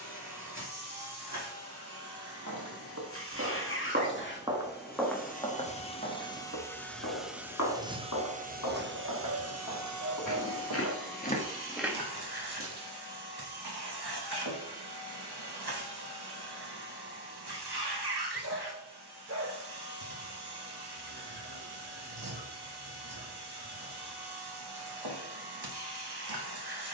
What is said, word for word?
(no speech)